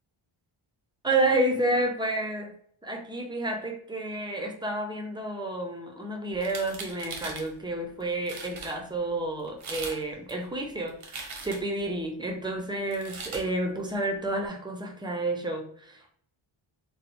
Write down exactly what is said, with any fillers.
Hola, dice, pues aquí fíjate que estaba viendo unos videos y me salió que hoy fue el caso, eh, el juicio de P. Diddy. Entonces eh, me puse a ver todas las cosas que ha hecho.